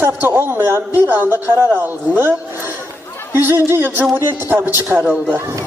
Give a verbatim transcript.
kitapta olmayan bir anda karar alındı. yüzüncü yıl Cumhuriyet kitabı çıkarıldı.